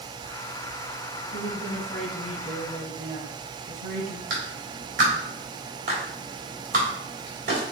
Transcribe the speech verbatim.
Who would have been afraid to meet there right now? Afraid to